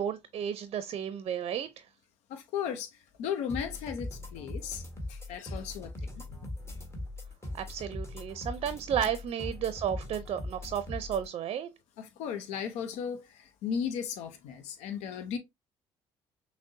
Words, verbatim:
don't age the same way, right? Of course, though romance has its place, that's also a thing. Absolutely. Sometimes life need a softer to- no, softness also, right? Of course, life also needs its softness. And uh, do